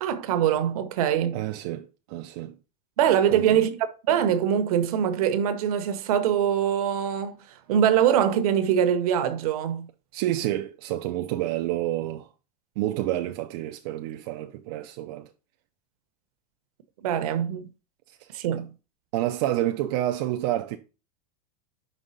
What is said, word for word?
Ah, cavolo, ok. Eh sì, eh sì. Beh, l'avete Così. pianificato bene, comunque, insomma, cre- immagino sia stato un bel lavoro anche pianificare il viaggio. Sì, sì, è stato molto bello, molto bello, infatti spero di rifare al più presto, guarda. Bene, sì. Anastasia, mi tocca salutarti.